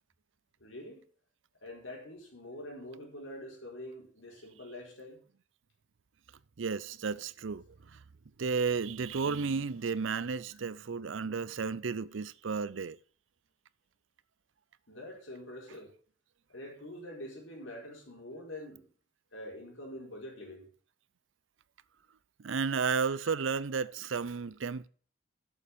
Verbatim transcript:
Really? And that means more and more people are discovering this simple lifestyle. Yes, that's true. They they told me they manage their food under seventy rupees per day. That's impressive. And it proves that discipline matters more than uh, income in budget living. And I also learned that some temp